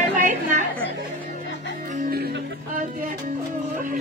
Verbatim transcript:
Light na? Okay.